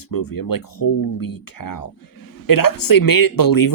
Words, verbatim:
movie. I'm like, holy cow. It honestly made it believable